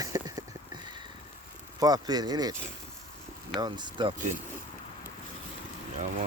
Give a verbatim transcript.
Popping, innit? Non-stopping. Yeah, man.